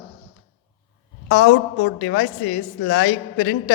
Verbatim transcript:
output devices like printer